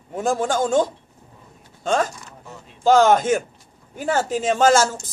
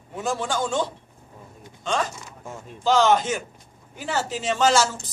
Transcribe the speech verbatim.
Muna-muna uno? Ha? Tahir. Inati niya malan